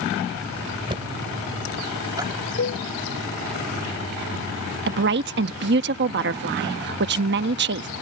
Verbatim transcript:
A bright and beautiful butterfly, which many chase.